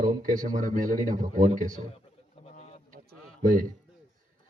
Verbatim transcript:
રોમ કે છે મારા મેલડી ના ભગવાન કે છે ભાઈ